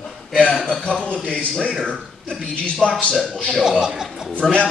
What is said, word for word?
And a couple of days later, the Bee Gees box set will show up from Apple.